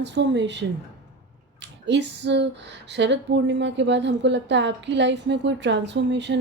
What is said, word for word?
Transformation. इस शरद पूर्णिमा के बाद हमको लगता है आपकी लाइफ में कोई ट्रांसफॉर्मेशन